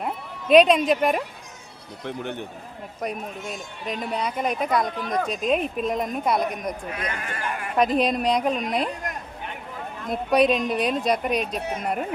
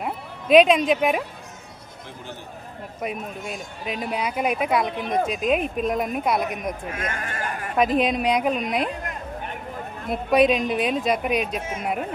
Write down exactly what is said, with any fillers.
Rate ఎంత చెప్పారు? ముప్పై మూడు వేలు. రెండు మేకలు అయితే కాళ్ళ కింద వచ్చేటి, ఈ పిల్లలన్నీ కాళ్ళ కింద వచ్చేటి. పదిహేను మేకలు ఉన్నాయి. ముప్పై రెండు వేలు జత రేట్ చెప్తున్నారు.